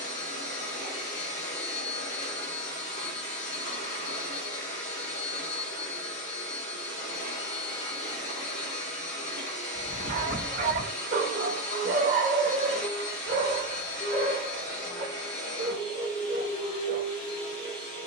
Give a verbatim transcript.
(no speech)